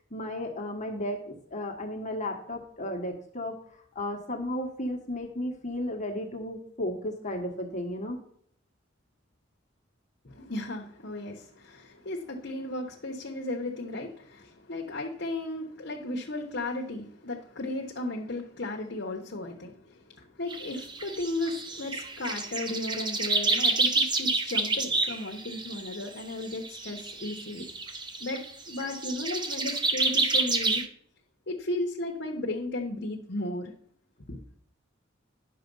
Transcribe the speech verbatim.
my uh, my desk uh, I mean my laptop uh, desktop uh, somehow feels make me feel ready to focus kind of a thing, you know. Yeah, oh yes. Yes, a clean workspace changes everything, right? Like I think like visual clarity that creates a mental clarity also, I think. Like if the things were scattered here and there, you know, I think it keeps jumping from one thing to another and I will get stressed easily. But but you know like when the space is so neat, it feels like my brain can breathe more.